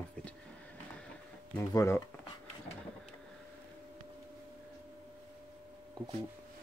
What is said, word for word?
en fait. Donc voilà. Coucou.